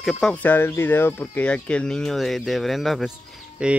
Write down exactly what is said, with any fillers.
que pausar el video porque ya que el niño de, de Brenda pues, eh,